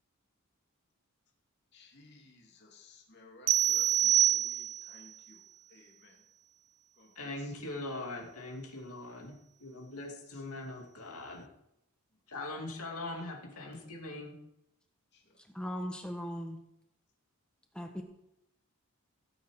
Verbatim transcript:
Jesus' miraculous name, we thank you. Amen. God bless Thank you, Lord. Thank you, Lord. You are blessed, too, man of God. Shalom, shalom. Happy Thanksgiving. Shalom, shalom. Happy